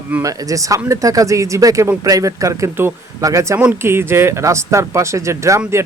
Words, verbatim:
যে সামনে থাকা যে ইজিবাইক এবং প্রাইভেট কার কিন্তু লাগাইছে, এমনকি যে রাস্তার পাশে যে ড্রাম দিয়ে